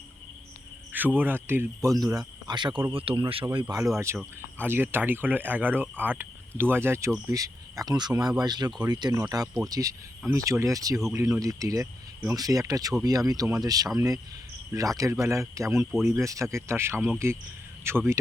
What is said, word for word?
শুভরাত্রির বন্ধুরা, আশা করব তোমরা সবাই ভালো আছো। আজকের তারিখ হলো এগারো আট দু হাজার চব্বিশ। এখন সময় বাজলো ঘড়িতে নটা পঁচিশ। আমি চলে এসেছি হুগলি নদীর তীরে এবং সেই একটা ছবি আমি তোমাদের সামনে রাতের বেলা কেমন পরিবেশ থাকে তার সামগ্রিক ছবিটা